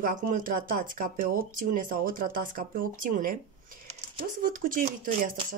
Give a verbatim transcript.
acum îl tratați ca pe o opțiune sau o tratați ca pe o opțiune. Eu o să văd cu ce e victoria asta.